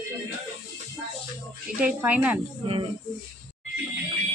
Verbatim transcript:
এটাই ফাইনাল।